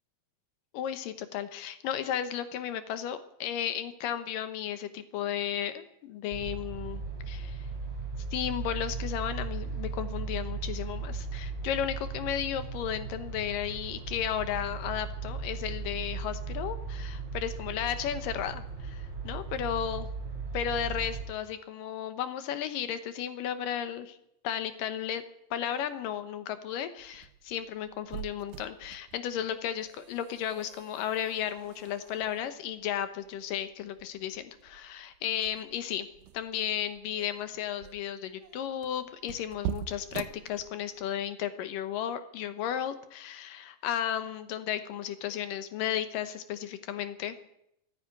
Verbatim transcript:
Uy, sí, total. No, y sabes lo que a mí me pasó. Eh, en cambio, a mí ese tipo de, de mm, símbolos que usaban a mí me confundían muchísimo más. Yo lo único que medio pude entender ahí y que ahora adapto es el de hospital, pero es como la H encerrada, ¿no? Pero, pero de resto, así como vamos a elegir este símbolo para el- tal y tal le- palabra, no, nunca pude. Siempre me confundí un montón. Entonces lo que yo, es co- lo que yo hago es como abreviar mucho las palabras y ya pues yo sé qué es lo que estoy diciendo. Em, y sí, también vi demasiados videos de YouTube, hicimos muchas prácticas con esto de Interpret Your World, Your World, am, donde hay como situaciones médicas específicamente.